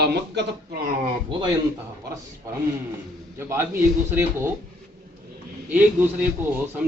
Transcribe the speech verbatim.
मद्गत बोधयन्तः परस्परम। जब आदमी एक दूसरे को एक दूसरे को